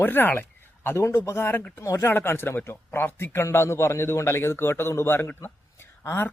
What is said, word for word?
ഒരാളെ, അതുകൊണ്ട് ഉപകാരം കിട്ടുന്ന ഒരാളെ കാണിച്ചു തരാൻ പറ്റുമോ? പ്രാർത്ഥിക്കണ്ട എന്ന് പറഞ്ഞത് കൊണ്ട് അല്ലെങ്കിൽ അത് കേട്ടത് കൊണ്ട് ഉപകാരം കിട്ടുന്ന ആർ